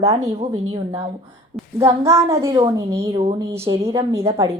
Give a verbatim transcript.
కూడా నీవు విని ఉన్నావు. గంగా నదిలోని నీరు నీ శరీరం మీద పడి